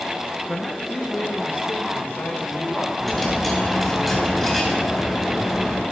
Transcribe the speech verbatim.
karena ini belum masuk sampai di uh,